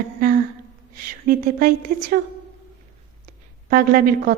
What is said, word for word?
কান্না শুনিতে পাইতেছ? পাগলামির কথা